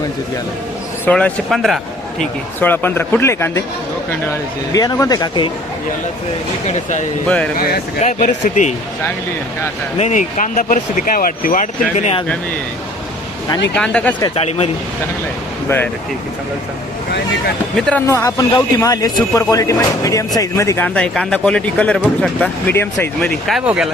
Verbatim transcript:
सोळाशे पंधरा ठीक आहे. सोळा पंधरा कुठले कांदे? बियाणं कोणते काके? बरं बरं. काय परिस्थिती? चांगली नाही नाही कांदा परिस्थिती काय वाटते? वाढतील की नाही आज? आणि कांदा कसं काय चाळीमध्ये? बरं ठीक आहे चालेल चालेल. मित्रांनो आपण गावठी माल आहे सुपर क्वालिटी मध्ये मीडियम साईज मध्ये कांदा आहे. कांदा क्वालिटी कलर बघू शकता मीडियम साईज मध्ये. काय भाव गेला?